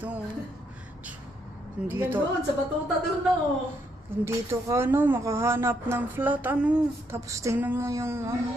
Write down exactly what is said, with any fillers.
Ito. Dito. Doon, sa batuta doon, no? Dito ka, ano, makahanap ng flat, ano. Tapos tingnan mo yung, ano.